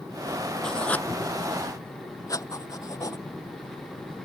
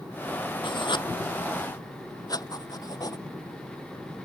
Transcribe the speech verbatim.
(no speech)